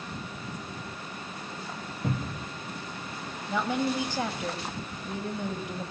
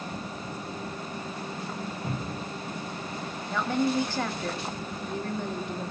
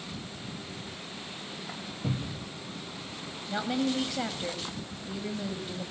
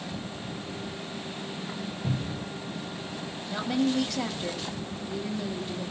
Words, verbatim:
Not many weeks after, we removed the